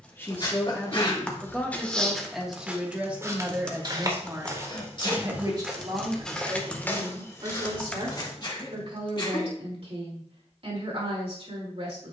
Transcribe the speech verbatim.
She so absolutely forgot herself as to address the mother as Miss March, at which long expected name Priscilla started. Her colour went and came, and her eyes turned restlessly.